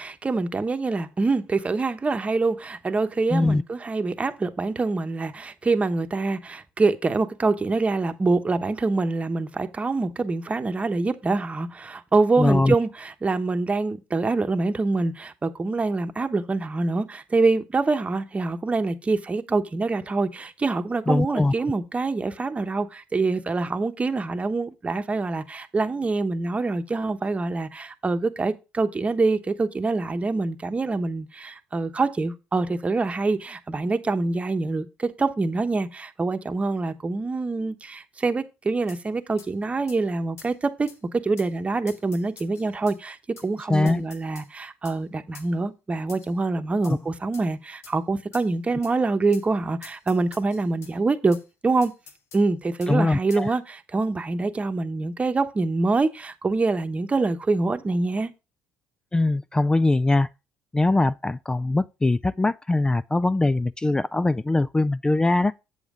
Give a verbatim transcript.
Cái mình cảm giác như là, ừm, thiệt sự ha, rất là hay luôn. Là đôi khi á mình Ừm. cứ hay bị áp lực bản thân mình là khi mà người ta kê kể một cái câu chuyện đó ra là buộc là bản thân mình là mình phải có một cái biện pháp nào đó để giúp đỡ họ. Ừ, vô hình Rồi. chung là mình đang tự áp lực lên bản thân mình và cũng đang làm áp lực lên họ nữa. Tại vì đối với họ thì họ cũng đang là chia sẻ cái câu chuyện đó ra thôi, chứ họ cũng đâu có Đúng muốn là rồi. kiếm một cái giải pháp nào đâu. Tại vì thực sự là họ muốn kiếm là họ đã muốn đã phải, gọi là, lắng nghe mình nói rồi, chứ hông phải, gọi là, ừ, cứ kể câu chuyện đó đi, kể câu chuyện đó lại để mình cảm giác là mình, ờ, khó chịu. Ờ, thiệt sự rất là hay, và bạn đã cho mình gai nhận được cái góc nhìn đó nha. Và quan trọng hơn là cũng xem cái, kiểu như là, xem cái câu chuyện đó như là một cái topic, một cái chủ đề nào đó để tụi mình nói chuyện với nhau thôi, chứ cũng không Xác. nên, gọi là, ờ, đặt nặng nữa. Và quan trọng hơn là mỗi người Ờ. một cuộc sống mà, họ cũng sẽ có những cái mối lo riêng của họ và mình không thể nào mình giải quyết được, đúng hông? Ừm, thiệt sự rất Đúng là rồi, hay luôn xác. á. Cảm ơn bạn đã cho mình những cái góc nhìn mới cũng như là những cái lời khuyên hữu ích này nha. Ừm, không có gì nha. Nếu mà bạn còn bất kỳ thắc mắc hay là có vấn đề gì mà chưa rõ về những lời khuyên mình đưa ra đó